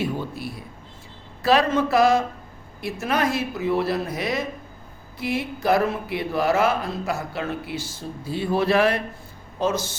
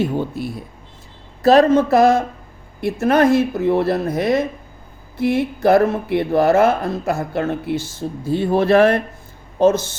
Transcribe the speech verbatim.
होती है। कर्म का इतना ही प्रयोजन है कि कर्म के द्वारा अंतःकरण की शुद्धि हो जाए और